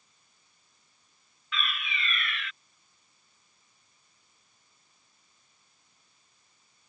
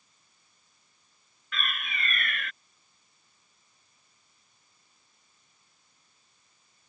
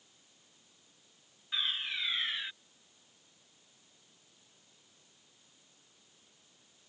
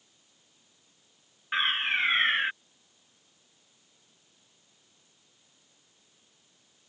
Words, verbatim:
(no speech)